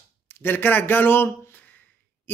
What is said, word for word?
del crack Galón.